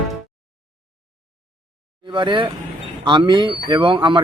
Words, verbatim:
এবারে আমি এবং আমার